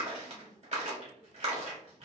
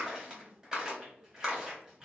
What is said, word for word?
(no speech)